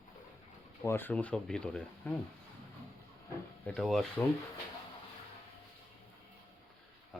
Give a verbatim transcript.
Washroom সব ভিতরে। হ্যাঁ, এটা ওয়াশরুম।